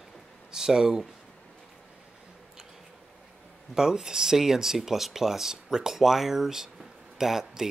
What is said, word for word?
So both C and C plus plus requires that the